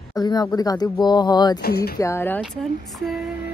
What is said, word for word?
अभी मैं आपको दिखाती हूँ बहुत ही प्यारा सनसेट।